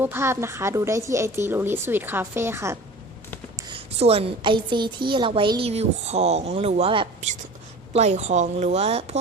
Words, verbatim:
รูปภาพนะคะดูได้ที่ ไอ จี Loli Sweet Cafe ค่ะส่วน ไอ จี ที่เราไว้รีวิวของหรือว่าแบบปล่อยของหรือว่าพวก